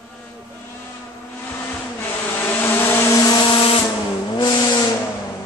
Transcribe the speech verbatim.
(no speech)